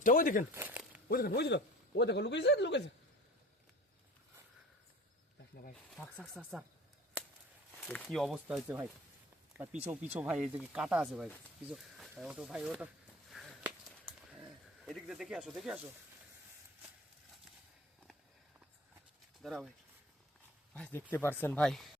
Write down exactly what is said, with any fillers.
যাও ওই দেখেন ওই দেখেন ওই দেখো ও দেখো লুকাইছে লুকাইছে দেখ না ভাই থাক থাক থাক থাক কি অবস্থা হয়েছে ভাই পিছো পিছো ভাই এই দিকে কাটা আছে ভাই পিছো ভাই ওটো ভাই ওটো এদিক দিয়ে দেখে আসো দেখে আসো দাঁড়া ভাই ভাই দেখতে পারছেন ভাই